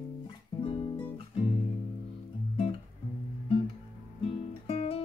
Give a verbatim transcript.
(no speech)